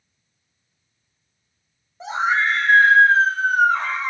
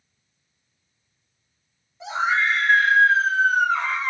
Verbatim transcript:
(no speech)